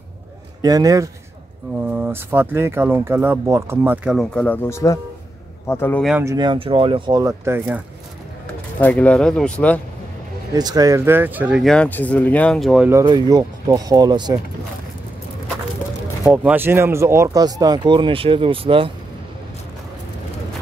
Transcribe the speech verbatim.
Pioneer sifatli kolonkalar bor, qimmat kolonkalar do'stlar. Patologiya ham juda ham chiroyli holatda ekan. Taglari do'stlar hech qayerda chirigan, chizilgan joylari yo'q, xudo xolasa. Xo'p, mashinamizning orqasidan ko'rinishi do'stlar.